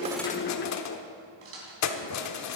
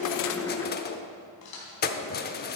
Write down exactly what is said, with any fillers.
(no speech)